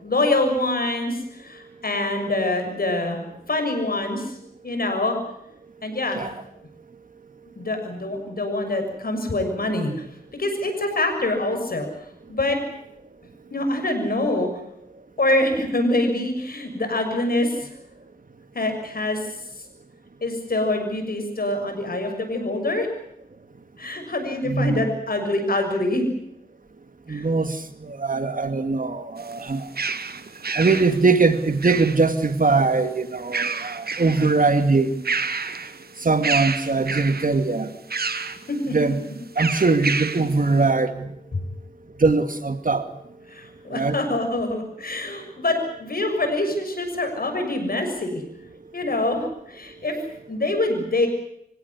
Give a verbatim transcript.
loyal ones and uh, the funny ones, you know, and yeah, the, the the one that comes with money because it's a factor also. But you know, I don't know, or maybe the ugliness ha- has is still or beauty is still on the eye of the beholder. How do you define that ugly ugly? Most, I, I don't know. Uh, I mean, if they could, if they could justify, you know, uh, overriding someone's uh, genitalia, then I'm sure you could override the looks on top, right? Wow. But real relationships are already messy. You know, if they would date